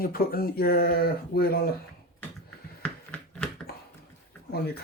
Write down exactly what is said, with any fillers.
You're putting your wheel on the on your